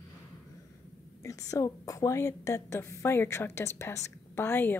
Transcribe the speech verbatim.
It's so quiet that the fire truck just passed by